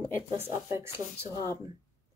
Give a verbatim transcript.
um etwas Abwechslung zu haben.